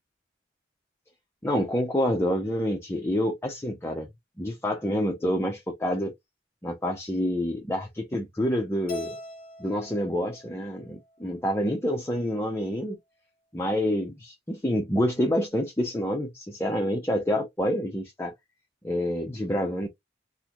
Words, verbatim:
Não, concordo, obviamente. Eu, assim, cara, de fato mesmo, eu tô mais focado na parte da arquitetura do, do nosso negócio, né? Não tava nem pensando em nome ainda, mas, enfim, gostei bastante desse nome, sinceramente, até eu apoio a gente tá é, desbravando